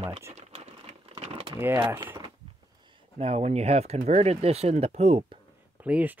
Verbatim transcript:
much. Yes. Now, when you have converted this into poop, please